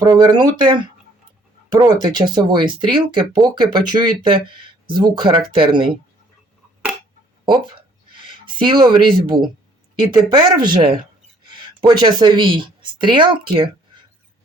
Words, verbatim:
провернути проти часової стрілки, поки почуєте звук характерний. Оп, сіло в різьбу. І тепер вже по часовій стрілці